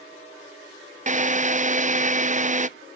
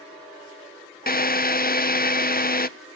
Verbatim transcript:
(no speech)